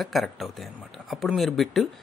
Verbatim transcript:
Correct అవుతాయి అన్నమాట. అప్పుడు మీరు బిట్